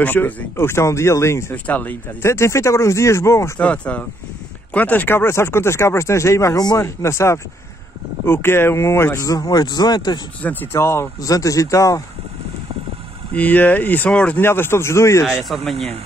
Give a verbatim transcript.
Hoje, hoje está um dia lindo. Hoje está lindo. Está tem, tem feito agora uns dias bons. Tá, tá. Quantas tá. cabras, sabes quantas cabras tens aí, mais ou menos? Não sabes? O que é? Umas, umas duzentas? duzentas e tal. duzentas e tal. E, uh, e são ordenhadas todos os dias? Ah, é só de manhã.